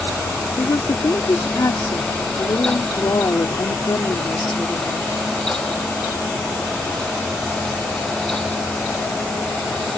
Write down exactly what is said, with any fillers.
He was the daughter's cousin to William Thrall of Dunfermline-West Heath.